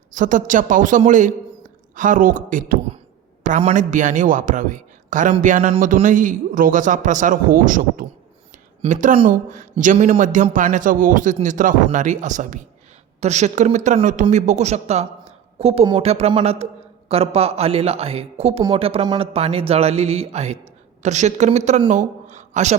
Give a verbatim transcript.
सततच्या पावसामुळे हा रोग येतो. प्रमाणित बियाणे वापरावे, कारण बियाणांमधूनही रोगाचा प्रसार होऊ शकतो. मित्रांनो, जमीन मध्यम पाण्याचा व्यवस्थित निचरा होणारी असावी. तर शेतकरी मित्रांनो, तुम्ही बघू शकता खूप मोठ्या प्रमाणात करपा आलेला आहे, खूप मोठ्या प्रमाणात पाने जळालेली आहेत. तर शेतकरी मित्रांनो, अशा